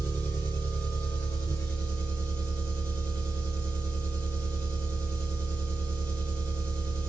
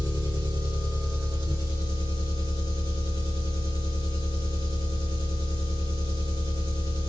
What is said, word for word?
(no speech)